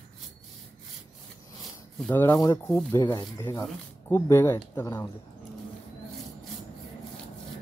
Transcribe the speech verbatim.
दगडामध्ये खूप भेग आहेत, भेगा खूप भेग आहेत दगडामध्ये.